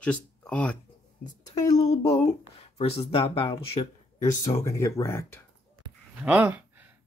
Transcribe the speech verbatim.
just, oh, this tiny little boat versus that battleship. You're so gonna get wrecked. Huh?